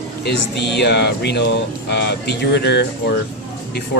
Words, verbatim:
is the uh, renal uh, the ureter, or before